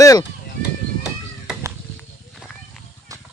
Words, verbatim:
Del.